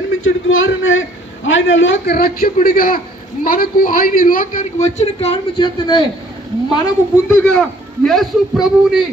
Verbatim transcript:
జన్మించడం ద్వారానే ఆయన లోక రక్షకుడిగా మనకు ఆయన లోకానికి వచ్చిన కారణం చేతనే మనము ముందుగా యేసు ప్రభువుని